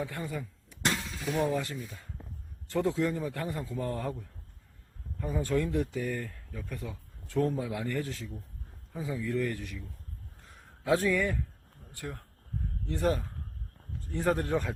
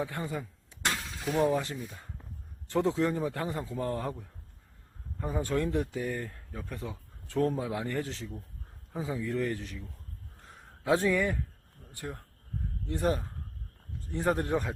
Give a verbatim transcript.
항상 고마워하십니다. 저도 그 형님한테 항상 고마워하고요. 항상 저 힘들 때 옆에서 좋은 말 많이 해주시고 항상 위로해 주시고, 나중에 제가 인사 인사드리러 갈